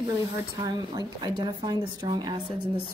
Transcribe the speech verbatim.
really hard time like identifying the strong acids and the